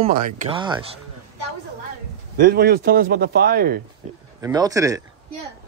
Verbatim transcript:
Oh my gosh. That was a ladder. This is what he was telling us about the fire. It melted it. Yeah.